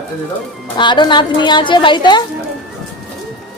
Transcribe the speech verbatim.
আরো নাচ নিয়ে আছে বাড়িতে।